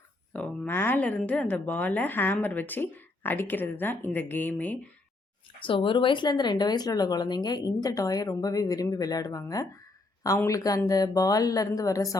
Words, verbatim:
So மேலேருந்து அந்த பாலை ஹேமர் வச்சு அடிக்கிறது தான் இந்த கேமே. ஸோ ஒரு வயசுலேருந்து ரெண்டு வயசில் உள்ள குழந்தைங்க இந்த டாயை ரொம்பவே விரும்பி விளையாடுவாங்க. அவங்களுக்கு அந்த பால்லேருந்து வர்ற